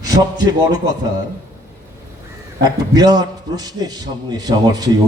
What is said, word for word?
সবচেয়ে বড় কথা, একটা বিরাট প্রশ্নের সামনে এসে আমার সেই